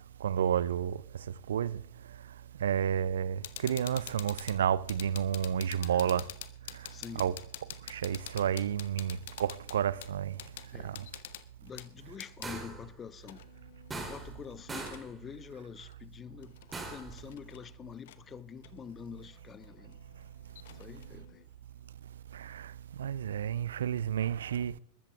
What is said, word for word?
quando eu olho essas coisas, é criança no sinal pedindo um esmola. Sim. Ao, poxa, isso aí me corta o coração, hein? É. De duas formas me corta o coração. Corta o coração quando eu vejo elas pedindo, pensando que elas estão ali porque alguém está mandando elas ficarem ali. Isso aí é daí. Mas é, infelizmente,